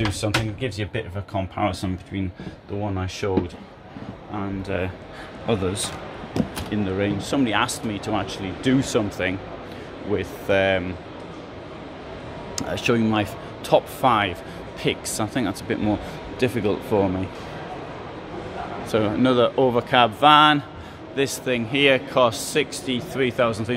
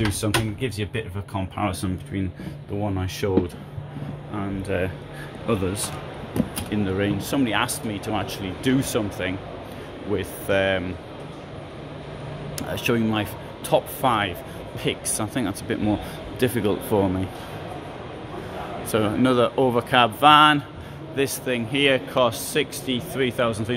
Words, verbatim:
do something that gives you a bit of a comparison between the one I showed and uh, others in the range. Somebody asked me to actually do something with um, uh, showing my top five picks. I think that's a bit more difficult for me. So another overcab van. This thing here costs sixty-three thousand three hundred